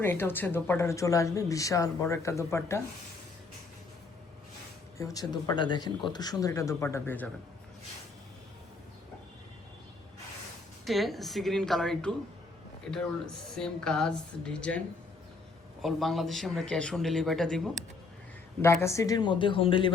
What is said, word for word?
এটা হচ্ছে দোপাট্টাটা চলে আসবে, বিশাল বড় একটা দোপাট্টা। এই হচ্ছে দোপাট্টা, দেখেন কত সুন্দর একটা দোপাট্টা পেয়ে যাবেন। সি গ্রিন কালার একটু, এটার সেম কাজ ডিজাইন। অল বাংলাদেশে আমরা ক্যাশ অন ডেলিভারিটা দিব। ঢাকা সিটির মধ্যে হোম ডেলিভারি